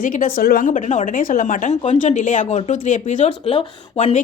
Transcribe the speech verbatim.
விஜய் கிட்ட சொல்லுவாங்க. பட் ஆனால் உடனே சொல்ல மாட்டாங்க, கொஞ்சம் டிலே ஆகும். ஒரு டூ த்ரீ எபிசோட்ஸ் இல்லை ஒன் வீக்